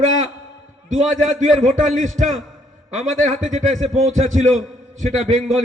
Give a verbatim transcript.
আমরা দু হাজার দুই এর ভোটার লিস্টটা আমাদের হাতে যেটা এসে পৌঁছাছিল সেটা বেঙ্গল